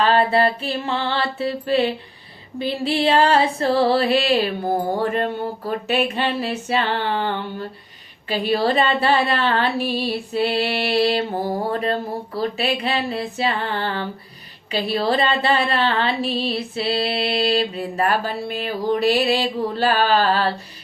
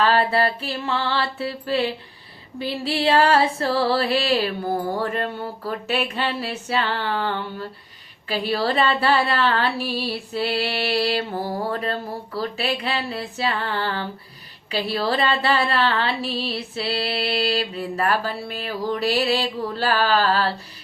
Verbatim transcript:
राधा के माथ पे बिंदिया सोहे मोर मुकुट घनश्याम। कहियो राधा रानी से मोर मुकुट घनश्याम। कहियो राधा रानी से वृंदावन में उड़े रे गुलाल।